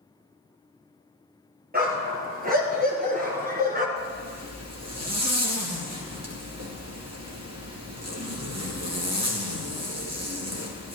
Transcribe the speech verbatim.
(no speech)